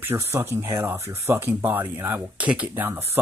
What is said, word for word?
your fucking head off your fucking body, and I will kick it down the fuck